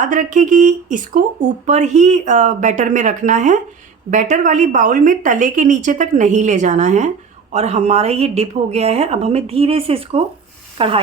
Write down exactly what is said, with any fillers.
याद रखें कि इसको ऊपर ही बैटर में रखना है, बैटर वाली बाउल में तले के नीचे तक नहीं ले जाना है। और हमारा ये डिप हो गया है। अब हमें धीरे से इसको कढ़ाई